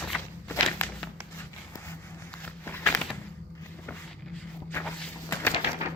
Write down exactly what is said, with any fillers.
(no speech)